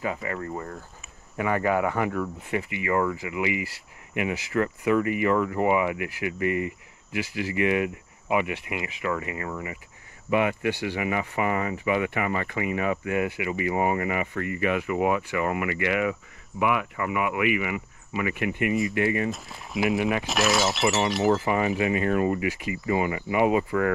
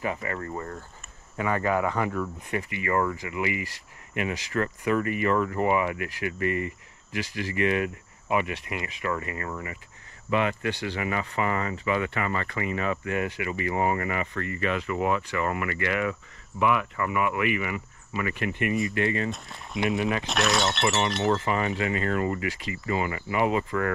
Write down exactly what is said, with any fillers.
stuff everywhere. And I got one hundred fifty yards at least in a strip thirty yards wide. It should be just as good. I'll just start hammering it. But this is enough finds. By the time I clean up this, it'll be long enough for you guys to watch, so I'm going to go. But I'm not leaving. I'm going to continue digging, and then the next day I'll put on more finds in here, and we'll just keep doing it. And I'll look for